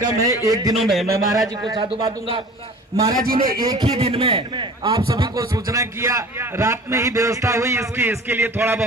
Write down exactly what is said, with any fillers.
कम है एक दिनों में मैं महाराज जी को साधुवाद दूंगा। महाराज जी ने एक ही दिन में आप सभी को सूचना किया, रात में ही व्यवस्था हुई इसकी, इसके लिए थोड़ा बहुत